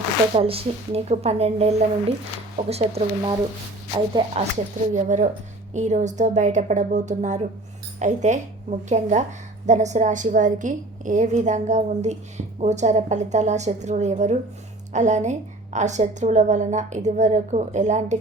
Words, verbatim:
నీతో కలిసి నీకు పన్నెండేళ్ల నుండి ఒక శత్రువు ఉన్నారు. అయితే ఆ శత్రువు ఎవరో ఈ రోజుతో బయటపడబోతున్నారు. అయితే ముఖ్యంగా ధనుసు రాశి వారికి ఏ విధంగా ఉంది గోచార ఫలితాల శత్రువులు ఎవరు, అలానే ఆ శత్రువుల వలన ఇదివరకు ఎలాంటి